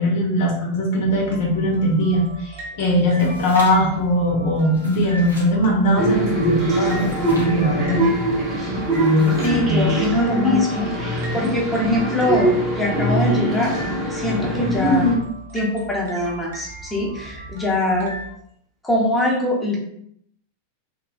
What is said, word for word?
las cosas que uno tiene que hacer durante el día, eh, ya sea el trabajo o días muy demandados en el sentido laboral. Sí, yo opino lo mismo, porque por ejemplo, que acabo de llegar, siento que ya tiempo para nada más, ¿sí? Ya como algo y